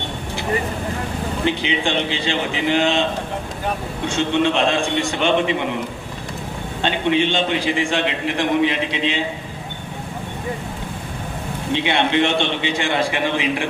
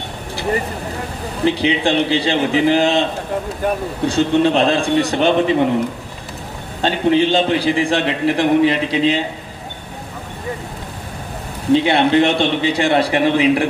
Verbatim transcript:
मी खेड तालुक्याच्या वतीनं कृषी उत्पन्न बाजार समिती सभापती म्हणून आणि पुणे जिल्हा परिषदेचा गटनेता म्हणून या ठिकाणी आहे. मी काय आंबेगाव तालुक्याच्या राजकारणामध्ये इंटर